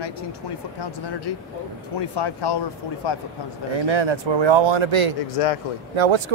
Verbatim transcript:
nineteen twenty foot-pounds of energy, twenty-five caliber, forty-five foot-pounds of energy. Amen. That's where we all want to be. Exactly. Now, what's